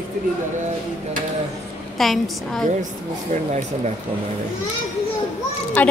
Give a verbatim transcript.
Times out. Yours was very nice on that one.